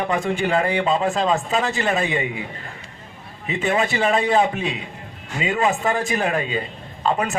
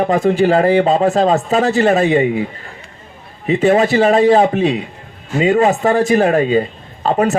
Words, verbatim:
पासूनची लढाई बाबासाहेब असतानाची लढाई आहे ही तेव्हाची लढाई आहे आपली नेहरू असतानाची लढाई आहे आपण